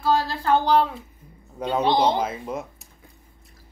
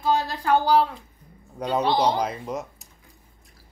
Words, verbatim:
Coi ra sâu không? Ra lâu đâu còn mày bữa.